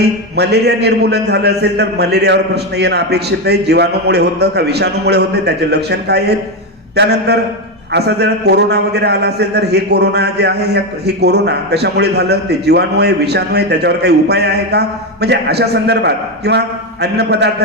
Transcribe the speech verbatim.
Malaria निर्मूलन झालं असेल तर मलेरियावर प्रश्न येणं अपेक्षित आहे. जीवाणूमुळे होतं का विषाणूमुळे होतं, त्याचे लक्षण काय आहेत. त्यानंतर असा जर कोरोना वगैरे आला असेल तर हे कोरोना जे आहे हे कोरोना कशामुळे झालं, ते जीवाणू आहे विषाणू आहे, त्याच्यावर काही उपाय आहे का, म्हणजे अशा संदर्भात किंवा अन्न पदार्थ